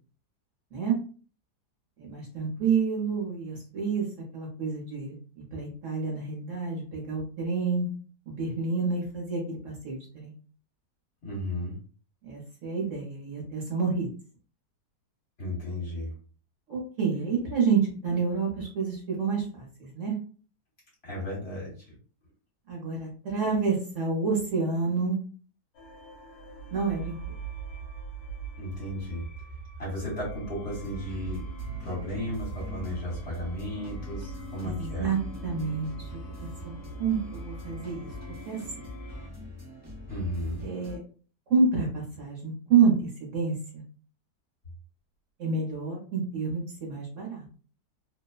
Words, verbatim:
né, é mais tranquilo, e a Suíça, aquela coisa de ir pra Itália, na realidade, pegar o trem, o Berlina e fazer aquele passeio de trem. Essa é a ideia, ir até São Moritz. Entendi. Ok, aí pra gente que tá na Europa as coisas ficam mais fáceis, né. É verdade. Agora atravessar o oceano não é brinquedo. Entendi. Aí você tá com um pouco, assim, de problemas pra planejar os pagamentos, como é que é? Exatamente, eu tô pensando como que eu vou fazer isso, porque assim Uhum. eh, comprar passagem com antecedência é melhor em termo de ser mais barato.